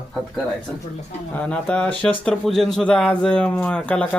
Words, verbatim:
हात करायचं. आणि आता शस्त्रपूजन सुद्धा आज कलाकार